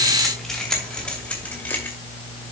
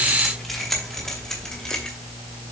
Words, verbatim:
(no speech)